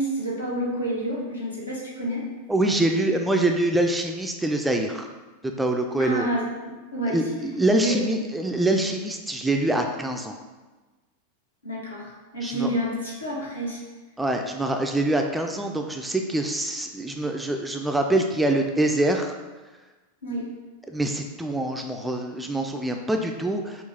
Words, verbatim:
de Paulo Coelho, je ne sais pas si tu connais? Oui, j'ai lu, moi j'ai lu L'Alchimiste et le Zaïre de Paulo Coelho. Ah, ouais. L'Alchimiste, je l'ai lu à quinze ans. D'accord. Je l'ai lu un petit peu après. Ouais, je, me, je l'ai lu à quinze ans, donc je sais que je me, je, je me rappelle qu'il y a le désert. Oui. Mais c'est tout, hein, je m'en souviens pas du tout.